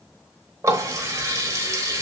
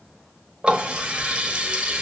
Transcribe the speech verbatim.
(no speech)